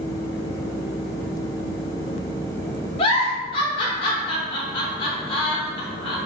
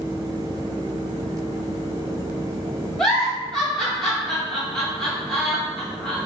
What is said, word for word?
(no speech)